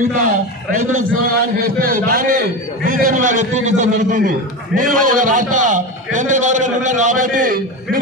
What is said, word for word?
రైతులకు సేవలు చేస్తే దాన్ని బీజేపీ వ్యతిరేకించడం జరుగుతుంది. మీరు ఒక రాష్ట్ర కేంద్ర గవర్నమెంట్ ఉన్నారు కాబట్టి